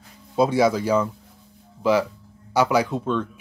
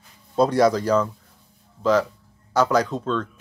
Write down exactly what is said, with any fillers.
Both of you guys are young, but I feel like Hooper